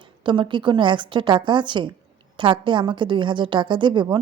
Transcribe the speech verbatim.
তোমার কি কোনো এক্সট্রা টাকা আছে? থাকলে আমাকে দুই হাজার টাকা দেবে বোন।